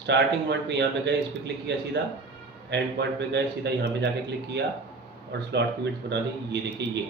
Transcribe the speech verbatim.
Starting point पे यहाँ पे गए, इस पर क्लिक किया सीधा, एंड पॉइंट पे गए सीधा यहाँ पे जाके क्लिक किया और स्लॉट की विड्थ बना दी। ये देखिए ये